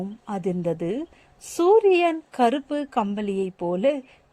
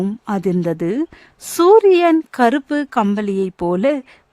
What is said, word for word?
அதிர்ந்தது. சூரியன் கருப்பு கம்பளியை போல